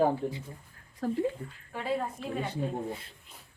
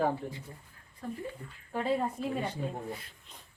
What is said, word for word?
संपली कढई घासली मी रात्री.